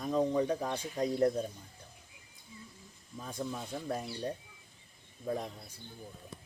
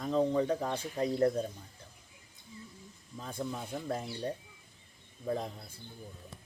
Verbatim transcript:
நாங்கள் உங்கள்கிட்ட காசு கையில் தர மாட்டோம். மாதம் மாதம் பேங்கில் இவ்வளோ காசுன்னு போடுவோம்.